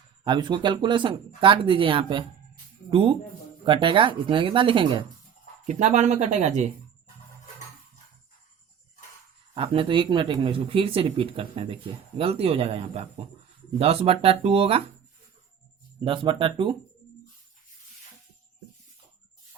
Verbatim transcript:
अब इसको कैलकुलेशन काट दीजिए, यहाँ पे टू कटेगा, इतना कितना लिखेंगे, कितना बार में कटेगा जी, आपने तो एक मिनट एक मिनट इसको फिर से रिपीट करते हैं, देखिए गलती हो जाएगा यहाँ पे आपको। दस बट्टा टू होगा, दस बट्टा टू